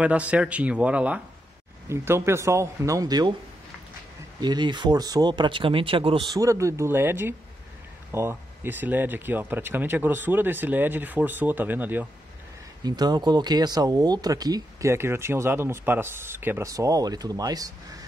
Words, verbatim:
vai dar certinho, bora lá. Então, pessoal, não deu. Ele forçou praticamente a grossura do, do L E D. Ó, esse L E D aqui, ó, praticamente a grossura desse L E D ele forçou, tá vendo ali, ó. Então eu coloquei essa outra aqui, que é a que eu já tinha usado nos para quebra-sol ali e tudo mais.